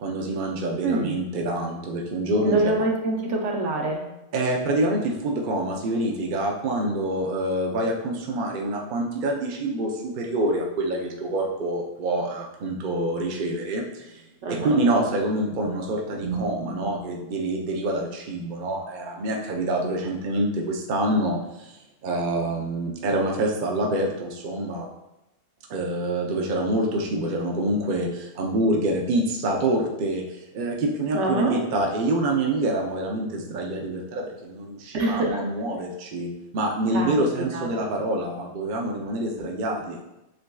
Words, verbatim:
Quando si mangia Mh. veramente tanto, perché un giorno Non ne ho c'è mai sentito parlare. Eh, praticamente il food coma si verifica quando, uhm, vai a consumare una quantità di cibo superiore a quella che il tuo corpo può, appunto, ricevere e quindi, Ah-ah. no, sei come un po' in una sorta di coma, no, che deri deriva dal cibo, no. Ehm, a me è capitato recentemente quest'anno, uhm, era una festa all'aperto, insomma, uhm, dove c'era molto cibo, c'erano comunque hamburger, pizza, torte, ehm, chi più ne ha più ne Ah-ah. metta, e io e una mia amica eravamo veramente sdraiati per terra perché non riuscivamo a muoverci, ma nel vero senso Caspita. della parola, dovevamo rimanere sdraiati.